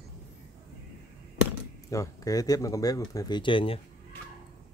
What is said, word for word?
Rồi kế tiếp là con bếp về phía trên nhé.